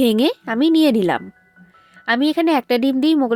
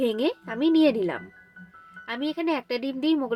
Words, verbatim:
ভেঙে আমি নিয়ে নিলাম। আমি এখানে একটা ডিম দিয়েই